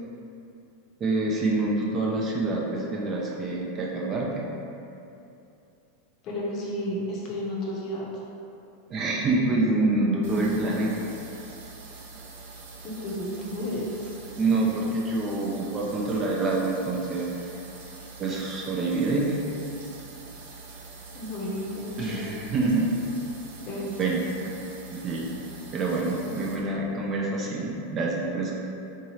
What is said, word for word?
Eh, si no uso toda la ciudad, pues tendrás que, que acabarte. Pero que si estoy en otra ciudad, Pues no todo el planeta. entonces te mueres. No, porque yo voy a controlar el agua, entonces, pues sobreviviré. Bueno, pues, pues, Bueno, sí, pero bueno, muy buena conversación. Gracias por escuchar.